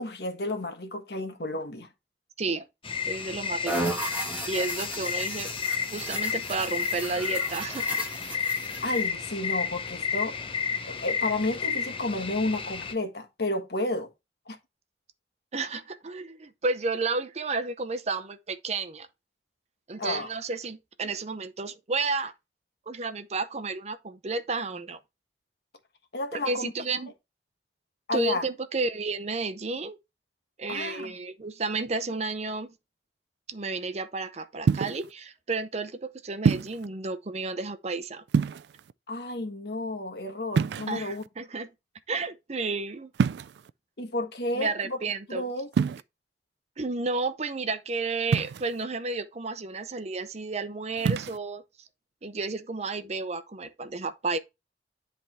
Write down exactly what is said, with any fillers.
Uy, es de lo más rico que hay en Colombia. Sí, es de lo más rico. Y es lo que uno dice justamente para romper la dieta. Ay, sí, no, porque esto, eh, para mí es difícil comerme una completa, pero puedo. Pues yo la última vez que comí estaba muy pequeña, entonces Ah, no sé si en esos momentos pueda, o sea, me pueda comer una completa o no. esa te la Porque sí tuve, un- conté tuve un allá. tiempo que viví en Medellín, Ah, eh, justamente hace un año me vine ya para acá, para Cali, pero en todo el tiempo que estuve en Medellín no comí bandeja paisa. ay, no, error número uno. Sí, ¿Y por me qué? ¿Y por qué arrepiento. crees? No, pues mira que pues no se me dio como así una salida así de almuerzo y yo decir como, ay, ve, voy a comer bandeja paisa.